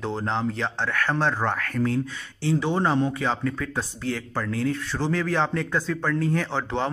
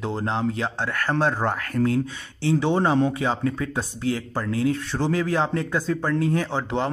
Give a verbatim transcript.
दो नाम या अरहमर राहिमीन, इन दो नामों की आपने फिर तस्बीह एक पढ़नी, शुरू में भी आपने एक तस्बीह पढ़नी है और दुआ